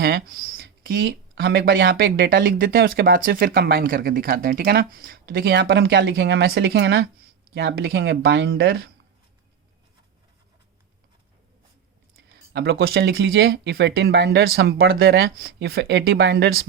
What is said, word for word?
हैं कि हम एक बार यहाँ पे एक डेटा लिख देते हैं, उसके बाद से फिर कंबाइन करके दिखाते हैं, ठीक है ना। तो देखिए यहाँ पर हम क्या लिखेंगे, हम ऐसे लिखेंगे ना, यहाँ पे लिखेंगे बाइंडर, आप लोग क्वेश्चन लिख लीजिए, इफ़ एटीन बाइंडर्स हम पढ़ दे रहे हैं, इफ़ एटी बाइंडर्स